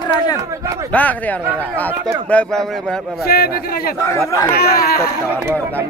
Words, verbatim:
Rajab. Dah, kalian orang. Stop, stop, stop, stop.